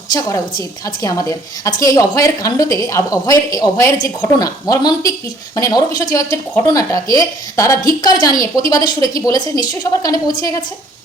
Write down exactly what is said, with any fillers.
ইচ্ছা করা উচিত আজকে আমাদের। আজকে এই অভয়ের কাণ্ডতে অভয়ের অভয়ের যে ঘটনা, মর্মান্তিক মানে নরপিশাচী একটা ঘটনাটাকে তারা ধিক্কার জানিয়ে প্রতিবাদের সুরে কি বলেছে নিশ্চয়ই সবার কানে পৌঁছে গেছে।